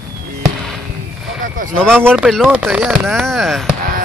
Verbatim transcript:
Y poca cosa. No va a jugar pelota ya, nada.